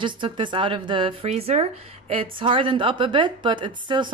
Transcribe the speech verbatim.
Just took this out of the freezer. It's hardened up a bit, but it's still